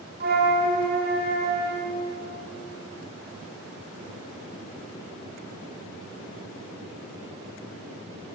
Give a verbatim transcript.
(no speech)